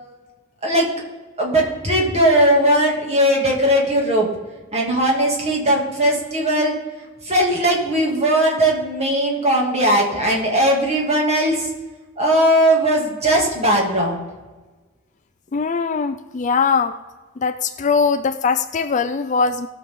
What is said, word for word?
like but tripped over a decorative rope, and honestly the festival felt like we were the main comedy act and everyone else uh, was just background. Hmm, yeah, that's true. The festival was